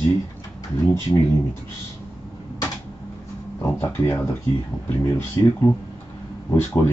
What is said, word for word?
de vinte milímetros. Então está criado aqui o primeiro círculo. Vou escolher